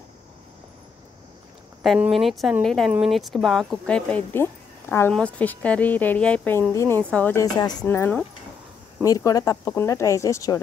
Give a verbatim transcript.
Ten minutes అండి, ten మినిట్స్కి బాగా కుక్ అయిపోయింది. ఆల్మోస్ట్ ఫిష్ కర్రీ రెడీ అయిపోయింది. నేను సర్వ్ చేసేస్తున్నాను. మీరు కూడా తప్పకుండా ట్రై చేసి చూడండి.